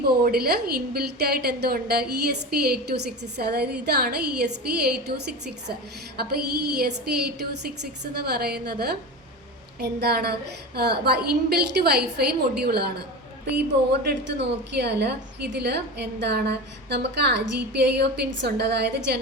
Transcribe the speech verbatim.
ബോർഡിൽ ഇൻബിൽറ്റ് ആയിട്ട് എന്തുണ്ട് E S P eight to six six, അതായത് ഇതാണ് E S P eight to six six. അപ്പോൾ ഈ E S P eight to six six എന്ന് പറയുന്നത് എന്താണ്, ഇൻബിൽറ്റ് വൈഫൈ മൊഡ്യൂളാണ്. അപ്പോൾ ഈ ബോർഡ് എടുത്ത് നോക്കിയാൽ ഇതിൽ എന്താണ് നമുക്ക് G P I O pins ഉണ്ട്, അതായത്